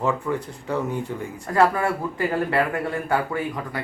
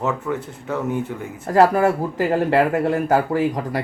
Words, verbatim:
ঘট রয়েছে সেটাও নিয়ে চলে গেছে। আচ্ছা, আপনারা ঘুরতে গেলেন, বেড়াতে গেলেন, তারপরে এই ঘটনা